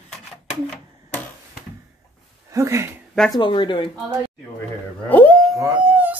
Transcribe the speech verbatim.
Okay, back to what we were doing. Over here, bro. Ooh,